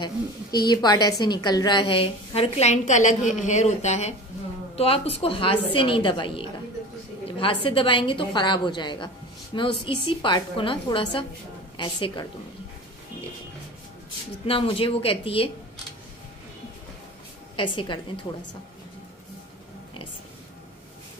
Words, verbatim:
कि ये पार्ट ऐसे निकल रहा है। हर क्लाइंट का अलग हेयर होता है, तो आप उसको हाथ से नहीं दबाइएगा। जब हाथ से दबाएंगे तो खराब हो जाएगा। मैं उस इसी पार्ट को ना थोड़ा सा ऐसे कर दूंगी। देखो जितना मुझे वो कहती है ऐसे कर दें, थोड़ा सा ऐसे।